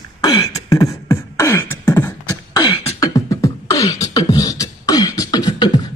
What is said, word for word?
(no speech)